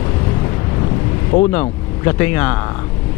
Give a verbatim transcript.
Ou não? Já tem a...